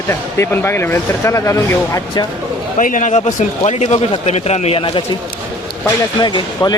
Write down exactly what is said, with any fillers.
ते पण बघायला मिळेल. तर चला जाणून घेऊ आजच्या पहिल्या नागापासून. क्वालिटी बघू शकता मित्रांनो या नागाची. पहिल्याच नाग आहे क्वालिटी